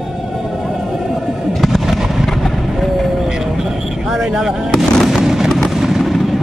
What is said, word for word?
Eh, ah, no hay nada.